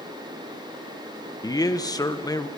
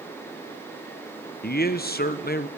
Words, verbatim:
He is certainly